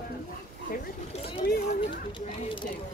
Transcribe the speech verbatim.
Favorite?